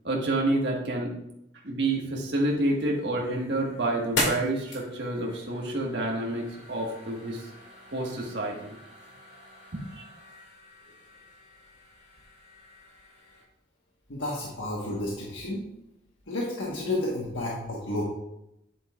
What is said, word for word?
a journey that can be facilitated or hindered by the very structures of social dynamics of the his- host society. That's a powerful distinction. Let's consider the impact of global